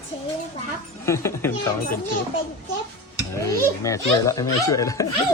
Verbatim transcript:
เชฟครับ สองเป็นเชฟแม่ช่วยแล้วแม่ช่วยแล้ว